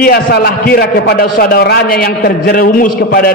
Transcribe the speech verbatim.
Ia salah kira kepada saudaranya yang terjerumus kepada